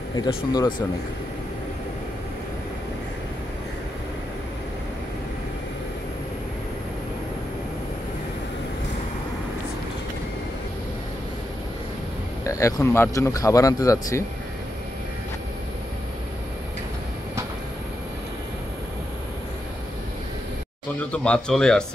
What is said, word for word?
এটা সুন্দর আছে অনেক। এখন মার জন্য খাবার আনতে যাচ্ছি। এখন যেহেতু মা চলে আসছে